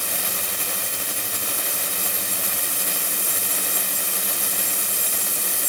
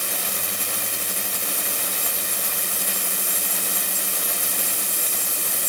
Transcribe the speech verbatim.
(no speech)